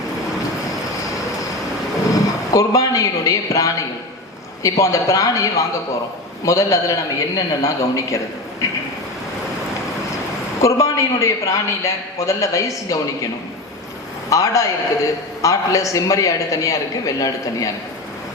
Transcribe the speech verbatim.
குர்பானியினுடைய பிராணிகள். இப்போ அந்த பிராணியை வாங்க போறோம். முதல்ல அதுல நம்ம என்னென்னலாம் கவனிக்கிறது. குர்பானியினுடைய பிராணியில முதல்ல வயசு கவனிக்கணும். ஆடா இருக்குது, ஆட்டுல செம்மறி ஆடு தனியா இருக்கு, வெள்ளாடு தனியா இருக்கு.